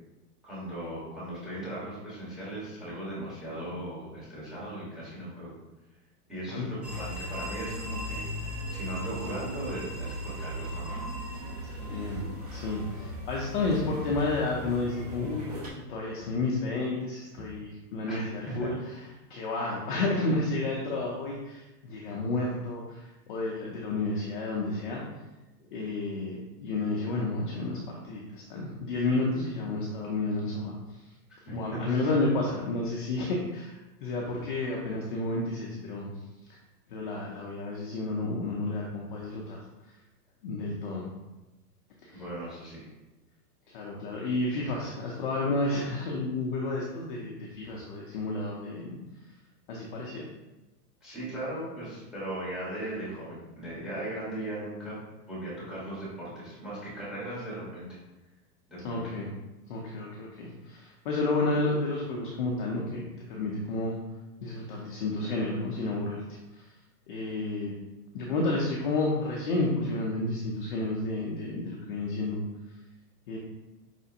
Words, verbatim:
Cuando, cuando estoy en trabajos presenciales salgo demasiado estresado y casi no juego. Y eso es preocupante. Para mí es como que si no ando jugando es, es porque algo está mal. Eh, sim. A veces también es por tema de edad, uno dice, uy, todavía estoy en mis veinte, estoy en la universidad full, que va, uno llega del trabajo y llega muerto, o de, de la universidad, de donde sea, eh, y uno dice, bueno, vamos a echar unas partiditas, están diez minutos y ya uno está dormido en el sofá. O a, al menos a mí me pasa, no sé si sea porque apenas tengo veintiséis, pero, pero la, la vida a veces sí uno no, uno no le da como para disfrutar del todo. Bueno, eso sí. Claro, claro. ¿Y FIFAs? ¿Has probado alguna vez un juego de estos, de, de FIFAs o de simulador de así parecido? Sí, claro, pues, pero ya de, de joven, de, ya de grande ya nunca volví a tocar los deportes, más que carreras de repente, de Ok, pronto. ok, ok, ok. Pues es lo bueno de, lo- de los juegos como tal, ¿no? Que te permite como disfrutar distintos géneros, ¿no? Sin aburrirte. Eh, yo como tal estoy como recién incursionando en distintos géneros de, de, de lo que viene siendo. eh,